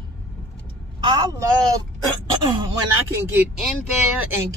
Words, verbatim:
I love when I can get in there and